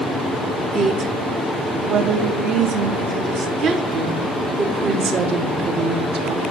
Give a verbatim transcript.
eight. Whatever reason it is getting, it will suddenly